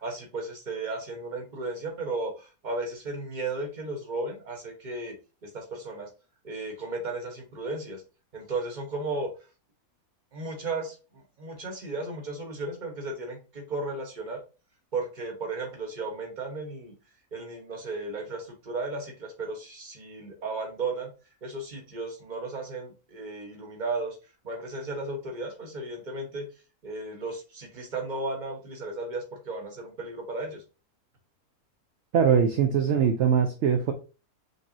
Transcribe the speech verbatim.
así pues esté haciendo una imprudencia, pero a veces el miedo de que los roben hace que estas personas eh, cometan esas imprudencias. Entonces son como muchas, muchas ideas o muchas soluciones, pero que se tienen que correlacionar, porque, por ejemplo, si aumentan el, el, no sé, la infraestructura de las ciclas, pero si, si abandonan esos sitios, no los hacen eh, iluminados, no hay presencia de las autoridades, pues evidentemente eh, los ciclistas no van a utilizar esas vías porque van a ser un peligro para ellos. Claro, ahí sí entonces se necesita más pie de, fo-